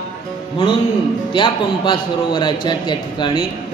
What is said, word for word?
म्हणून त्या पंपा सरोवराच्या त्या ठिकाणी